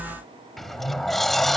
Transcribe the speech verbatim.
(no speech)